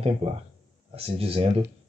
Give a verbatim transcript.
contemplar. Assim dizendo,